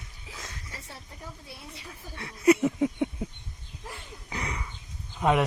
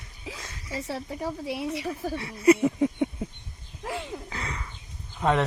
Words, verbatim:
సొత్త కాకపోతే ఏం చెప్పాలి.